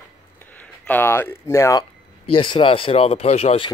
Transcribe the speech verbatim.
Uh, now, yesterday I said, oh, the Peugeot's